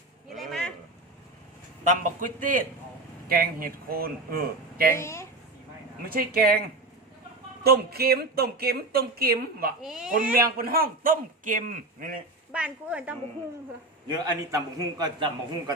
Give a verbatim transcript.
มีอะไรมาตำบักกุ้ยตีดแกงเห็ดโคนเออแกงไม่ใช่แกงต้มเค็มต้มเค็มต้มเค็มวะคนเมืองคนห้องต้มเค็มนี่นี่บ้านกูเอิ้นตำบักหุ่งเหรอเดี๋ยวอันนี้ตำบักหุ่งก็ตำบักหุ่งก็